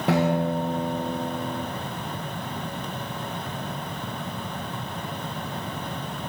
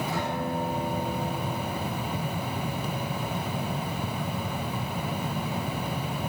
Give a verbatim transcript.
(no speech)